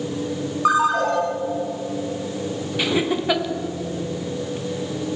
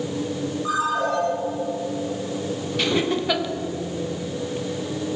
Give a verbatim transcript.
(no speech)